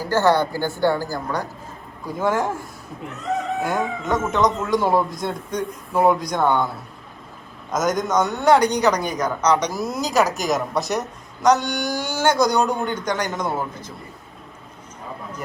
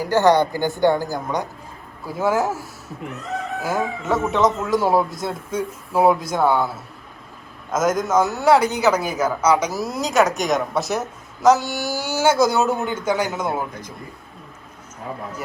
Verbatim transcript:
എൻ്റെ ഹാപ്പിനെസ്സിലാണ് നമ്മളെ കുഞ്ഞുമോനെ ഏഹ് ഉള്ള കുട്ടികളെ ഫുള്ള് നുളപ്പിച്ചെടുത്ത് നുളപ്പിച്ച ആളാണ്. അതായത് നല്ല അടങ്ങി കിടങ്ങിയ കയറാം അടങ്ങി കിടക്കിയ കയറാം പക്ഷെ നല്ല കൊതിയോട് കൂടി എടുത്താണ് അതിനോട് നുളപ്പിച്ചു.